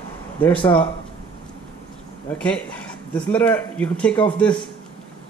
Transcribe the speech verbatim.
there's a, okay, this letter, you can take off this